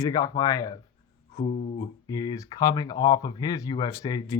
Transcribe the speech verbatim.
Akhmaev, who is coming off of his U F C